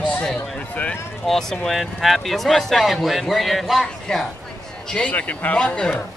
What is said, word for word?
Awesome win. Happy it's my secking win here. Black Cat, Jake Second Marker.